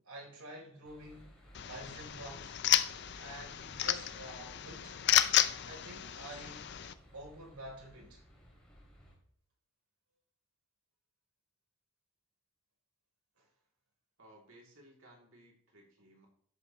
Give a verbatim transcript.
I tried growing basil plants and it just uh, wilt. I think I overwatered it. Uh, basil can be tricky.